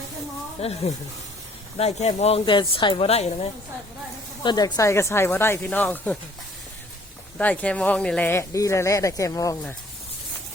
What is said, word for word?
ได้แค่มองแต่ใส่บ่ได้นะแม่ต้นเด็กใส่ก็ใส่บ่ได้พี่น้องได้แค่มองนี่แหละดีเลยแหละได้แค่มองนะ